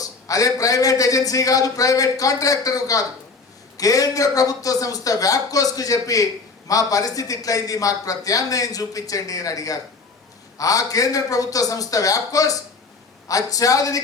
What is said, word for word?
అదే private agency కాదు, private contractor కాదు, కేంద్ర ప్రభుత్వ సంస్థ వ్యాప్కోస్కు చెప్పి మా పరిస్థితి ఇట్లయింది, మాకు ప్రత్యామ్నాయం చూపించండి అని అడిగారు. ఆ కేంద్ర ప్రభుత్వ సంస్థ వ్యాప్కోస్ అత్యాధునిక